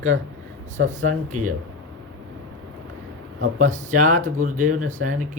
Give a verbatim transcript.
का सत्संग किया और पश्चात गुरुदेव ने शयन किया।